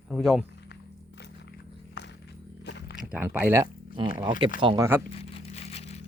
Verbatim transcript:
ท่านผู้ชมอาจารย์ไปแล้วเราเก็บของก่อนครับ